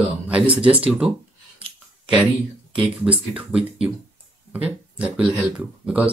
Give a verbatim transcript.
um, highly suggest you to carry cake biscuit with you. Okay, that will help you, because